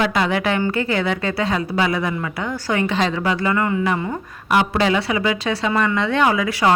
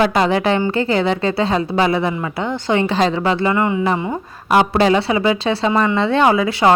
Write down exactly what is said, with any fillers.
But అదే టైంకి కేదార్కి అయితే హెల్త్ బాగాలేదనమాట. సో ఇంకా హైదరాబాద్లోనే ఉన్నాము. అప్పుడు ఎలా సెలబ్రేట్ చేసామో అన్నది ఆల్రెడీ షార్ట్